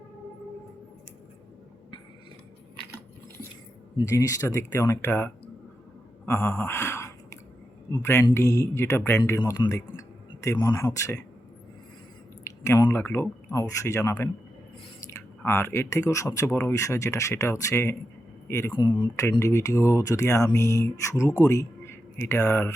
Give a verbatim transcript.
জিনিসটা দেখতে অনেকটা ব্র্যান্ডি, যেটা ব্র্যান্ডির মতন দেখতে মনে হচ্ছে। কেমন লাগলো অবশ্যই জানাবেন। আর এর থেকেও সবচেয়ে বড় বিষয় যেটা, সেটা হচ্ছে এরকম ট্রেন্ডি ভিডিও যদি আমি শুরু করি, এটার